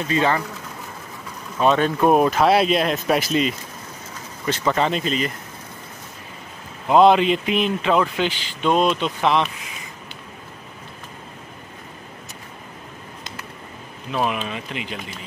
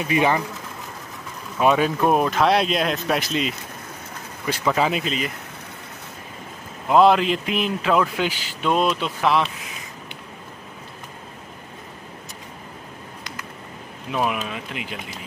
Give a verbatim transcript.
वीरान, और इनको उठाया गया है स्पेशली कुछ पकाने के लिए। और ये तीन ट्राउट फिश, दो तो सांस, नो नो नो इतनी जल्दी नहीं।